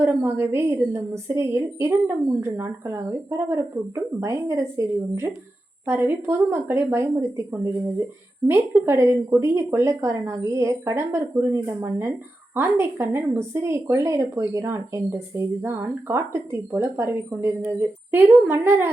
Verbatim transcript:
ஓரமாகவே இருந்த முசிறியில் இரண்டு மூன்று நாட்களாகவே பரபரப்பூட்டும் பயங்கர செய்தி ஒன்று பரவி பொதுமக்களை பயமுறுத்தி கொண்டிருந்தது. மேற்கு கடலின் கொடிய கொள்ளைக்காரனாகிய கடம்பர் குறுநில மன்னன் ஆந்தை கண்ணன் முசிறியை கொள்ளையிடப் போகிறான் என்ற செய்திதான் காட்டுத்தீ போல பரவி கொண்டிருந்தது. பெரும் மன்னராக